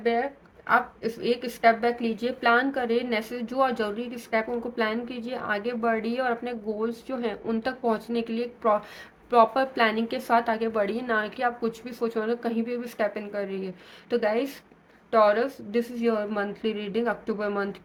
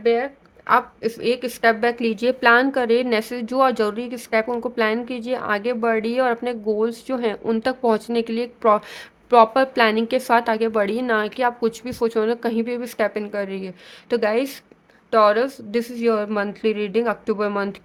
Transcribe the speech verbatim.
Back, आप इस एक स्टेप बैक लीजिए, प्लान करें, नेसेसरी जो जरूरी स्टेप उनको प्लान कीजिए, आगे बढ़िए और अपने गोल्स जो हैं उन तक पहुंचने के लिए प्रॉ प्रॉपर प्लानिंग के साथ आगे बढ़िए, ना कि आप कुछ भी सोचो ना कहीं भी भी स्टेप इन कर रही है। तो guys taurus, this is your monthly reading October month